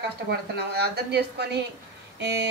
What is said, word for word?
కష్టపడుతున్నాం. అర్థం చేసుకొని